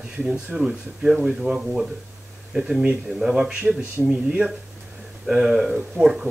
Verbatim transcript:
дифференцируется первые два года. Это медленно. А вообще до семи лет э, корка